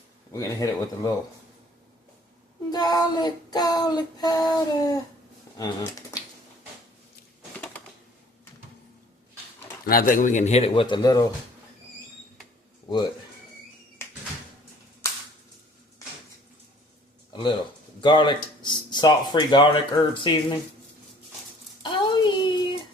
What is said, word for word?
We're going to hit it with a little garlic, garlic powder. Uh-huh. And I think we can hit it with a little, what? A little garlic, salt-free garlic herb seasoning.